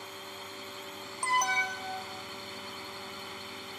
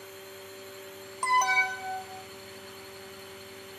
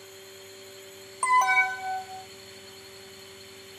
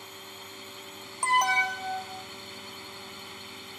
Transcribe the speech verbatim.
(no speech)